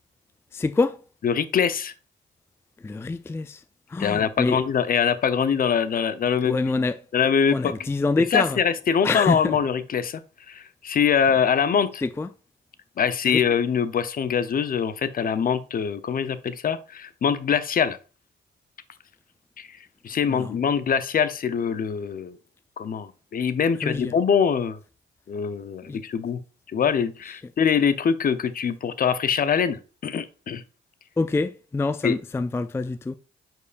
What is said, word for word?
C'est quoi? Le ricless. Le ricless. Et on n'a pas, mais... pas grandi dans la, dans la, dans la même, ouais, mais on a, dans la même on époque. A dix ans d'écart. Ça, c'est resté longtemps normalement, le ricless. Hein. C'est euh, à la menthe. C'est quoi? Bah, c'est euh, une boisson gazeuse en fait à la menthe. Euh, comment ils appellent ça? Menthe glaciale. Tu sais, menthe, menthe glaciale, c'est le, le. Comment? Et même, tu as des bonbons euh, euh, avec ce goût. Tu vois, les, les, les trucs que tu pour te rafraîchir la laine. Ok, non, ça, ça me parle pas du tout.